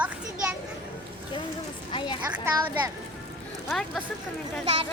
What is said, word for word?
Oksigen. Aku tahu dah. Like, masuk komentar.